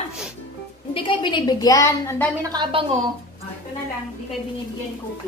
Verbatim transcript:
Hindi kayo binibigyan. Ang dami nakaabang oh. Ah, ito na lang. Hindi kayo binibigyan cookie.